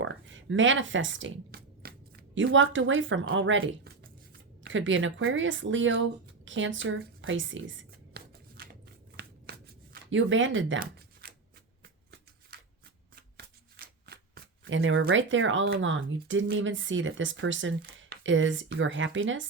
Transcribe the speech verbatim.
Manifesting. You walked away from already. Could be an Aquarius, Leo, Cancer, Pisces. You abandoned them. And they were right there all along. You didn't even see that this person is your happiness.